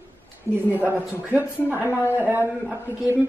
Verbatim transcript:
Die sind jetzt aber zum Kürzen einmal ähm, abgegeben.